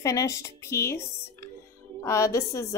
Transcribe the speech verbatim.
finished piece. Uh, this is